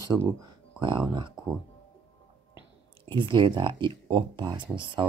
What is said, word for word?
osobu koja onako izgleda i opasno sa